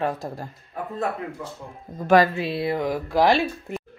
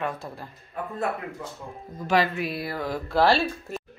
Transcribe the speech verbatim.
Правда тогда? А куда клей попал? К Барби Галик.